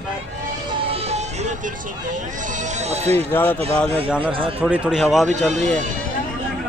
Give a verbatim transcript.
काफ़ी ज़्यादा तादाद में जानवर हैं। थोड़ी थोड़ी हवा भी चल रही है।